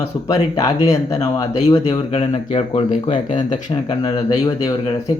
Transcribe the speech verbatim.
Super hit ಆಗಲಿ ಅಂತ ನಾವು ಆ ದೈವ ದೇವರುಗಳನ್ನು ಕೇಳ್ಕೊಳ್ಬೇಕು. ಯಾಕೆಂದರೆ ದಕ್ಷಿಣ ಕನ್ನಡ ದೈವ ದೇವರುಗಳ